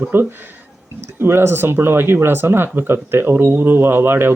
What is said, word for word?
ಬಿಟ್ಟು ವಿಳಾಸ ಸಂಪೂರ್ಣವಾಗಿ ವಿಳಾಸನ ಹಾಕಬೇಕಾಗುತ್ತೆ. ಅವ್ರ ಊರು ವಾರ್ಡ್ ಯಾವುದು